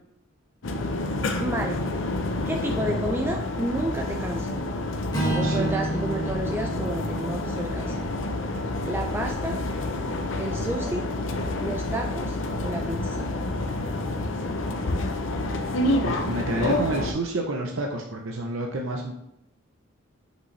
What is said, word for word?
Vale. ¿Qué tipo de comida nunca te cansa? O sueltas que comer todos los días, todo lo que no te sueltas. La pasta, el sushi, los tacos o la pizza. Me quedaría con el sushi o con los tacos porque son lo que más